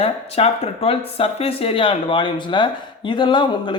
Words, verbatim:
chapter twelfth surface area and வால்யூம்ஸில் இதெல்லாம் உங்களுக்கு